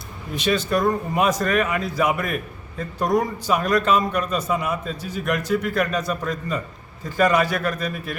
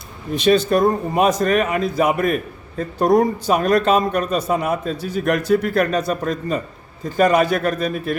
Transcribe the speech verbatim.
विशेष करून उमासरे आणि जाबरे हे तरुण चांगलं काम करत असताना त्यांची जी गळचेपी करण्याचा प्रयत्न तिथल्या राज्यकर्त्यांनी केला